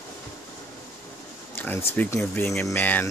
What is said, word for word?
And speaking of being a man,